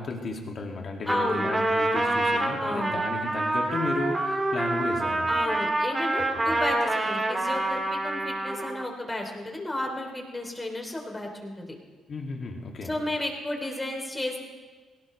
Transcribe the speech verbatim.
జాగ్రత్తలు తీసుకుంటారనమాట. అంటే వీళ్ళకి అవును. ఇలాంటి హెల్త్ ఇష్యూస్ అవును. దానికి తగ్గట్టు మీరు ప్లాన్ కూడా ఏసారు. అవును. ఏంటంటే రెండు బ్యాచెస్ ఉంటాయి. ఫిజియోథెరపీ కమ్ ఫిట్‌నెస్ అనే ఒక బ్యాచ్ ఉంటది. నార్మల్ ఫిట్‌నెస్ ట్రైనర్స్ ఒక బ్యాచ్ ఉంటది. హుహుహు. ఓకే. సో, మేమెక్కువ డిజైన్స్ చేసి